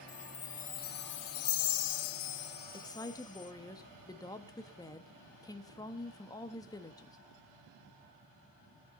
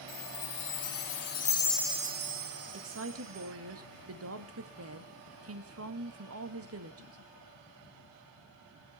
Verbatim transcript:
Excited warriors, bedaubed with red, came thronging from all his villages.